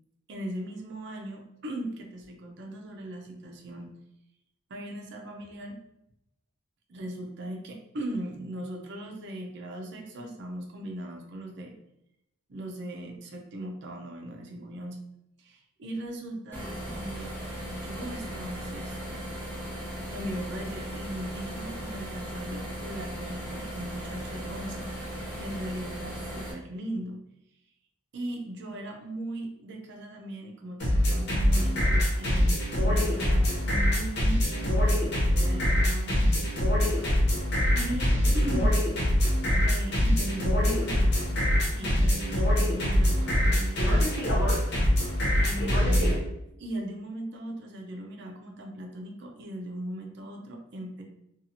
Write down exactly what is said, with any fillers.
En ese mismo año que te estoy contando sobre la situación a bienestar familiar, resulta de que nosotros los de grado sexto estábamos combinados con los de los de séptimo, octavo, noveno, décimo y once. Y resulta de que yo estaba en sexto. A mí me parece ridículo que un muchacho de once, en realidad es súper lindo. Y yo era muy de casa también, y como te y él de un momento a otro, o sea, yo lo miraba como tan platónico, y desde un momento a otro empe